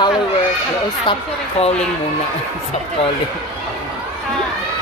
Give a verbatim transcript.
Followers, stop calling muna. Stop calling.